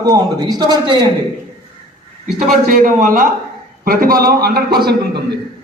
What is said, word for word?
ఉంటుంది. ఇష్టపడి చేయండి. ఇష్టపడి చేయడం వల్ల ప్రతిఫలం హండ్రెడ్ పర్సెంట్ ఉంటుంది.